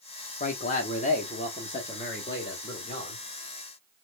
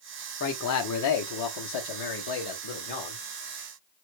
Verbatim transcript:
Right glad were they to welcome such a merry blade as Little John.